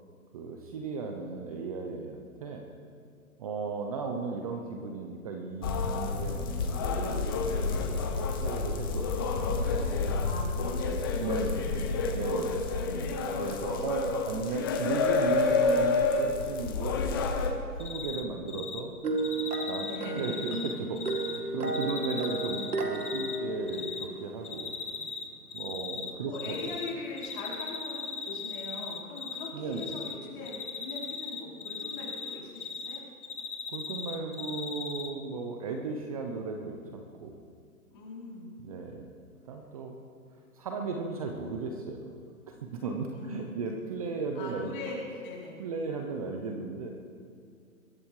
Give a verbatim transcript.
그 시리라는 에이아이한테 어, 나 오늘 이런 기분이니까 이 스무 개를 만들어서 나한테 이렇게 줘. 그리고 그 노래를 좀 그렇게 하고 뭐 그렇게 에이아이를 잘 하고 계시네요. 그럼 그렇게 해서 요즘에 눈에 띄는 뭐 골든말고 있으셨어요? 골든 말고 뭐 에드시한 노래도 괜찮고 음. 네, 그다음 또 사람 이름도 잘 모르겠어요. 이제 플레이하면 아, 플레이하면 알겠는데